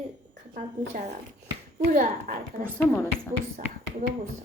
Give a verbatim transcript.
kapatmış adam. Bura arkadaşlar. Bursa mı orası? Bursa. Bura Bursa.